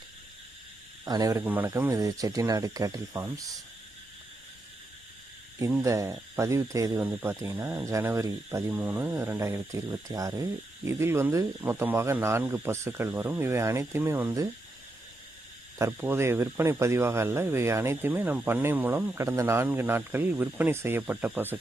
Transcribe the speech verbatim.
அனைவருக்கும் வணக்கம். இது செட்டிநாடு கேட்டில் ஃபார்ம்ஸ். இந்த பதிவு தேதி வந்து பார்த்திங்கன்னா ஜனவரி பதிமூணு ரெண்டாயிரத்தி இருபத்தி ஆறு. இதில் வந்து மொத்தமாக நான்கு பசுக்கள் வரும். இவை அனைத்துமே வந்து தற்போதைய விற்பனை பதிவாக அல்ல. இவை அனைத்துமே நம் பண்ணை மூலம் கடந்த நான்கு நாட்களில் விற்பனை செய்யப்பட்ட பசுக்கள்.